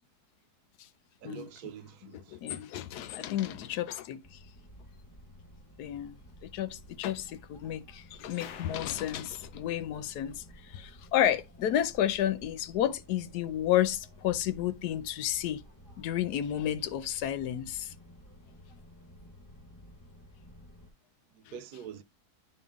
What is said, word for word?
I love Okay. solid fruits. Yeah. I think the chopstick. Yeah. The chops the chopstick would make make more sense, way more sense. All right. The next question is, what is the worst possible thing to say during a moment of silence? The person was